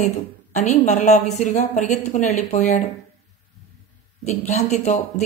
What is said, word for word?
లేదు అని మరలా విసురుగా పరిగెత్తుకుని వెళ్ళిపోయాడు. దిగ్భ్రాంతితో